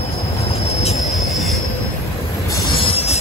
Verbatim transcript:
(no speech)